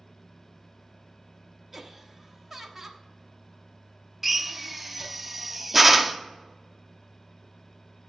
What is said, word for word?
(no speech)